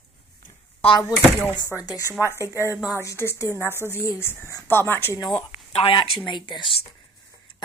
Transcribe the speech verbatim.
I would be all for this. You might think, oh, Marge, you're just doing that for views. But I'm actually not. I actually made this.